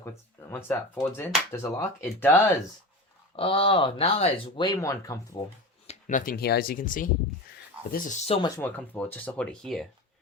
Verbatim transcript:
What's, what's that? Folds in? Does it lock? It does! Oh, now that is way more uncomfortable. Nothing here, as you can see. But this is so much more comfortable just to hold it here.